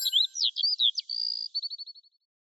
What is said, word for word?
(no speech)